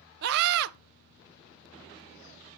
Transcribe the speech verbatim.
(no speech)